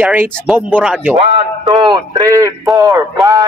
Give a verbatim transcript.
R H Bombo Radio. one, two, three, four, five.